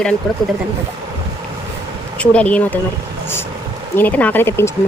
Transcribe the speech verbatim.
చేయడానికి కూడా కుదరదు అనమాట. చూడాలి ఏమవుతుంది మరి. నేనైతే నాకనే తెప్పించుకున్నాను.